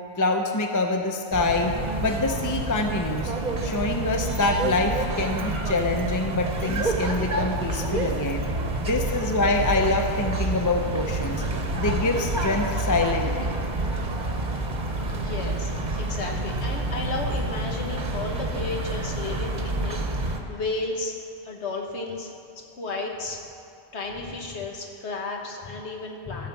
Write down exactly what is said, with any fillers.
Clouds may cover the sky, but the sea continues, showing us that life can be challenging, but things can become peaceful again. This is why I love thinking about oceans. They give strength silently. Yes, exactly. And I love imagining all the creatures living in it: whales, uh, dolphins, squids, tiny fishes, crabs, and even plants.